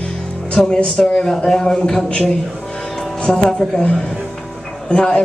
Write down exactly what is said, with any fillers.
told me a story about their home country, South Africa, and how